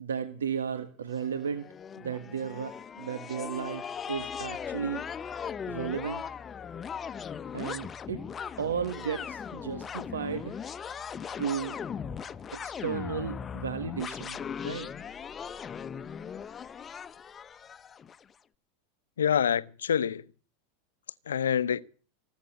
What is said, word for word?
that they are relevant, that their that their life is actually relevant, and it all gets justified through external validation. Yeah, actually. And